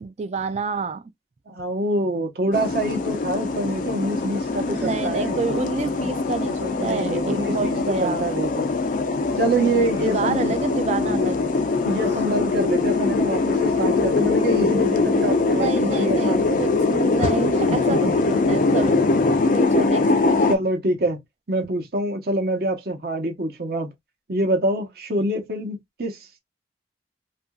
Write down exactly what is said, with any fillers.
दीवाना। हाँ वो थोड़ा सा ही तो था, पर मेरे को उन्नीस बीस का तो नहीं चलता नहीं, है। कोई उन्नीस बीस का नहीं चलता है, नहीं एक उन्नीस बहुत बीस का गया। चलता है बिल्कुल। चलो ये ये दीवार अपन अलग है, दीवाना अलग है। ये अपन बंद कर देते हैं, अपन है ना वापस से स्टार्ट करते हैं, मतलब कि इसी बजे तक आपके पास नहीं नहीं कुछ नहीं, खास। कुछ नहीं ऐसा कुछ नहीं, चलो नेक्स्ट। चलो ठीक है, मैं पूछता हूँ, चलो मैं भी आपसे हार्ड ही पूछूंगा अब। ये बताओ, शोले फिल्म किस